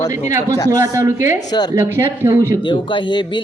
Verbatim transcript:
आपण सोळा तालुके लक्षात ठेवू शकतो. हे बिल